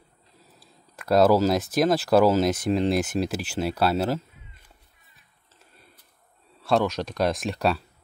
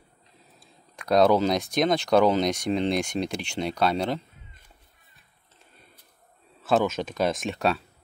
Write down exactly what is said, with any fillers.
Такая ровная стеночка, ровные семенные симметричные камеры. Хорошая такая слегка